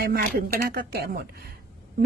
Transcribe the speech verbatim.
มาถึงป้านาก็แกะหมด